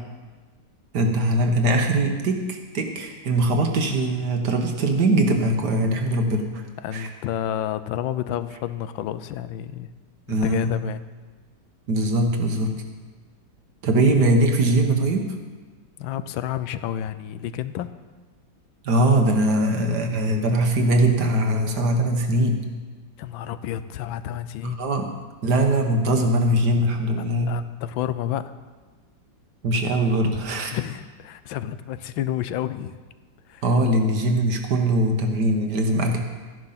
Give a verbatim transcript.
ده انت عالمي. انا اخر تك تك ان ما خبطتش ال- ترابيزه البنج تبقى كويس، نحمد ربنا. انت طالما بتهاف فن خلاص يعني، انت كده آه، تمام. بالظبط بالظبط. طب ايه ما ليك في الجيم طيب؟ اه بصراحة مش قوي يعني، ليك انت؟ اه ده انا آه، بلعب فيه بقالي بتاع سبع ثمان سنين. يا نهار ابيض، سبع تمن سنين! اه لا لا منتظم انا في الجيم الحمد لله. انت فورمة بقى. مش قوي برضه. سبع تمن سنين ومش قوي؟ اه لان الجيم مش كله تمرين، لازم اكل.